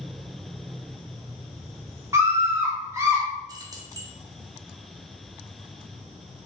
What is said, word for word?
(no speech)